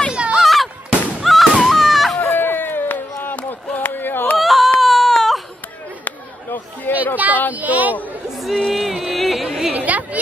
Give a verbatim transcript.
Los quiero tanto. Sí.